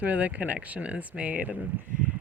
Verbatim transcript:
where the connection is made, and